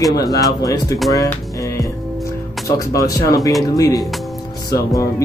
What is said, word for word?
He went live on Instagram and talks about his channel being deleted. So um,